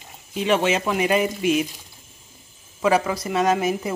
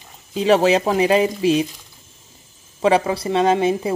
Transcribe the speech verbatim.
y lo voy a poner a hervir por aproximadamente